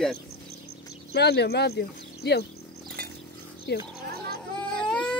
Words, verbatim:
Me la dio, me la dio. Dio. Dio.